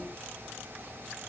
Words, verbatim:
(no speech)